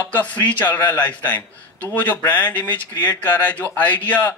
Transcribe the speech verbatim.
आपका फ्री चल रहा है लाइफ टाइम। तो वो जो ब्रांड इमेज क्रिएट कर रहा है, जो आइडिया